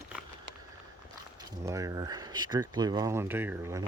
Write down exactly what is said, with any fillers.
They are strictly volunteer. They